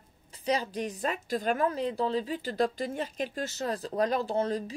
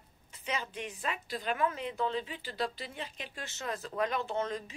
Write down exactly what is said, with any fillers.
faire des actes vraiment, mais dans le but d'obtenir quelque chose, ou alors dans le but